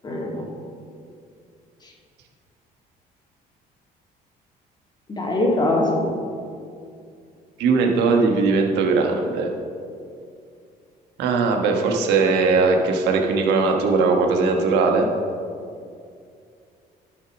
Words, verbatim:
Dai, riprovaci. Più ne togli, più divento grande. Ah, beh, forse ha a che fare quindi con la natura o qualcosa di naturale?